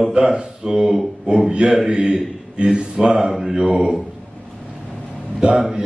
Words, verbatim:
Da su u vjeri i slavlju, da li